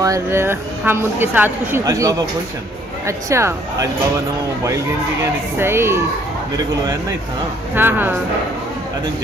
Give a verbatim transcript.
और हम उनके साथ खुशी खुशी बाबा खुश हैं। अच्छा आज बाबा नवा मोबाइल गेम के गया सही मेरे को ना इतना हाँ हाँ